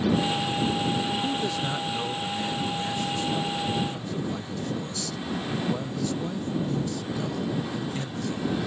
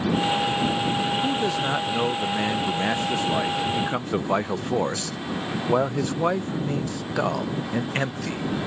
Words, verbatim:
Who does not know the man who masters life and becomes a vital force, while his wife remains dull and empty?